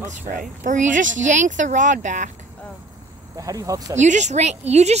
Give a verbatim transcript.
Right? Or you just yank the rod back. Oh. How do you hook set? You just ran. You just